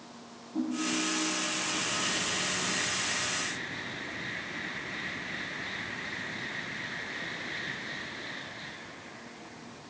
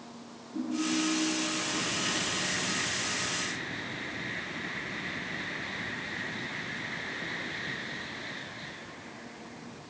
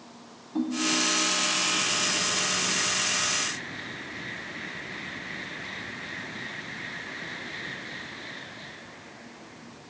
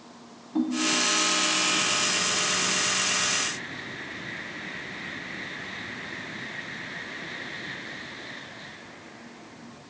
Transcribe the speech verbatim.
(no speech)